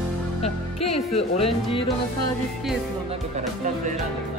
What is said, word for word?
ケース、オレンジ色のサービスケースの中からふたつ選んでください。